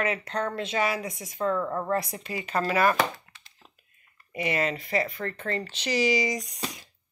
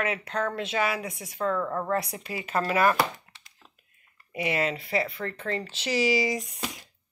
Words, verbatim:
Parmesan. This is for a recipe coming up. And fat-free cream cheese.